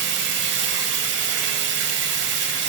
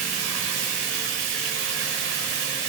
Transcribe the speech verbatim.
(no speech)